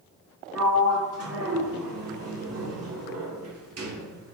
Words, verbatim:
(no speech)